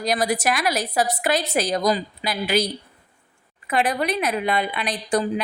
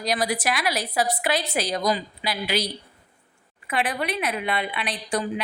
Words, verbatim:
எமது சேனலை சப்ஸ்கிரைப் செய்யவும். நன்றி. கடவுளின் அருளால் அனைத்தும்